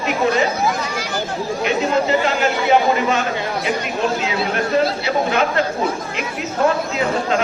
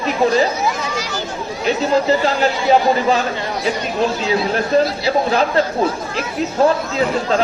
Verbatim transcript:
করে ইতিমধ্যে টাঙ্গাইল ক্রিয়া পরিবার একটি গোল দিয়ে ফেলেছেন এবং রাজ্জাকপুর একটি শট দিয়েছেন তারা।